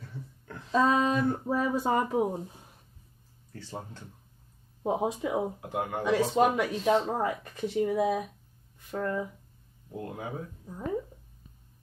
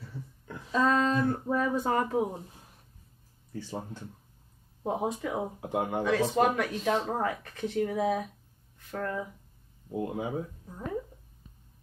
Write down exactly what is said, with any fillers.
Um, where was I born? East London. What hospital? I don't know. And it's hospital. One that you don't like because you were there for a... Walton Abbey? No.